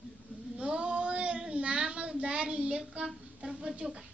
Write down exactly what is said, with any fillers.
Nu ir namas dar liko trupučiuką.